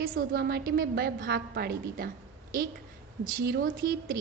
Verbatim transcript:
શોધવા માટે મેં બે ભાગ પાડી દીધા. એક જીરોથી ત્રીસ